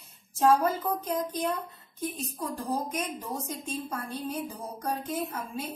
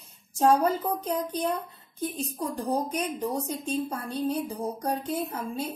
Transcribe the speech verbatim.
चावल को क्या किया कि इसको धो के दो से तीन पानी में धो करके हमने